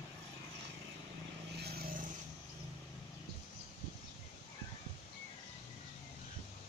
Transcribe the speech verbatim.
(no speech)